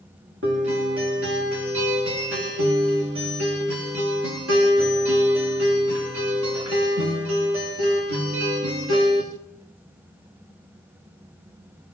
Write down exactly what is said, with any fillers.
(no speech)